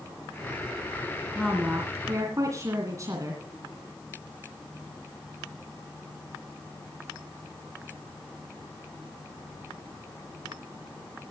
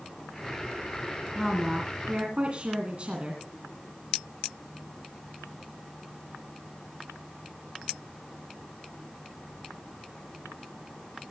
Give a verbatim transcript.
Come now, we are quite sure of each other.